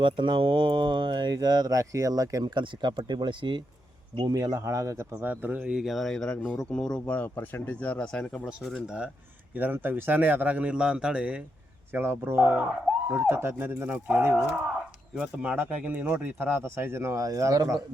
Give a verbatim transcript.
ಇವತ್ತು ನಾವು ಈಗ ದ್ರಾಕ್ಷಿ ಎಲ್ಲ ಕೆಮಿಕಲ್ ಸಿಕ್ಕಾಪಟ್ಟಿ ಬಳಸಿ ಭೂಮಿ ಎಲ್ಲ ಹಾಳಾಗಕತ್ತದ. ಅದ್ರ ಈಗ ಅದರ ಇದ್ರಾಗ ನೂರಕ್ಕೆ ನೂರು ಬ ಪರ್ಸೆಂಟೇಜ್ ರಾಸಾಯನಿಕ ಬಳಸೋದ್ರಿಂದ ಇದರಂಥ ವಿಷಾನೇ ಅದ್ರಾಗನಿಲ್ಲ ಅಂಥೇಳಿ ಕೆಲವೊಬ್ಬರು ನುರಿತ ತಜ್ಞರಿಂದ ನಾವು ಕೇಳಿವು. ಇವತ್ತು ಮಾಡೋಕ್ಕಾಗಿ ನೀವು ನೋಡಿರಿ ಈ ಥರ ಆದ ಸೈಜ್ ನಾವು